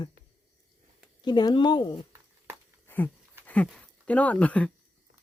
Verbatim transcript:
กินเนื้อโม่จะนอน